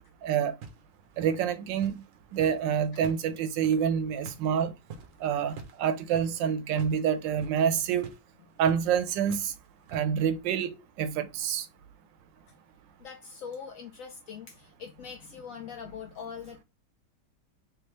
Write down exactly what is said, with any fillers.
Uh, reconnecting the, uh, them set is even a small uh, articles and can be that uh, massive inferences and ripple effects. That's so interesting. It makes you wonder about all the